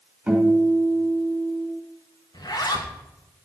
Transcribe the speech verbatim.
(no speech)